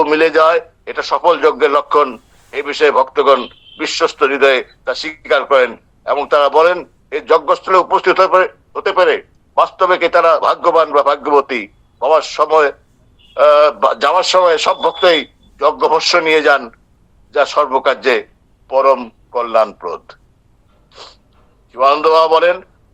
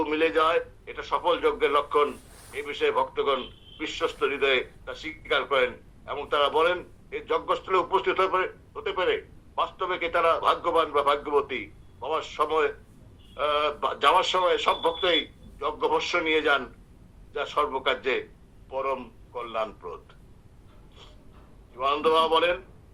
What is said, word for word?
মিলে যায়, এটা সফল যজ্ঞের লক্ষণ। এই বিষয়ে ভক্তগণ বিশ্বস্ত হৃদয়ে তা স্বীকার করেন এবং তারা বলেন এই যজ্ঞস্থলে উপস্থিত হতে পারে বাস্তবে কি তারা ভাগ্যবান বা ভাগ্যবতী। বাবার সময় আহ যাওয়ার সময় সব ভক্তই যজ্ঞভস্য নিয়ে যান, যা সর্বকার্যে পরম কল্যাণপ্রদ। শিবানন্দ বাবা বলেন